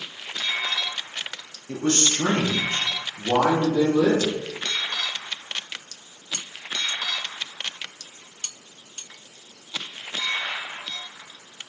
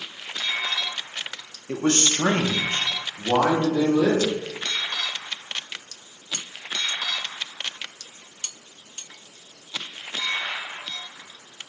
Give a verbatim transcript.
It was strange. Why did they live?